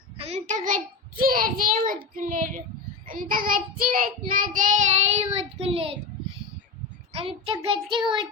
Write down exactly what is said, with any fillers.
అంత గట్టిగా చేయబట్టుకున్నారు, అంత గట్టిగా నా చేయి బతుకున్నారు, అంత గట్టిగా